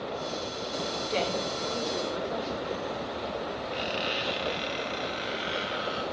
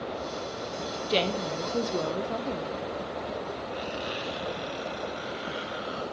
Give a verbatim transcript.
Certo, inclusione e tua vita.